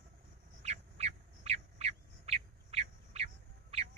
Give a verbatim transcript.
(no speech)